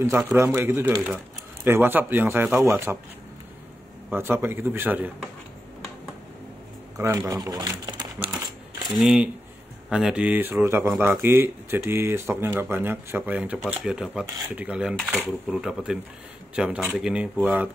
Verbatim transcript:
Instagram kayak gitu juga bisa. Eh WhatsApp, yang saya tahu WhatsApp WhatsApp kayak gitu bisa dia. Keren banget pokoknya. Nah ini hanya di seluruh cabang Tahaki, jadi stoknya nggak banyak. Siapa yang cepat biar dapat, jadi kalian bisa buru-buru dapetin jam cantik ini buat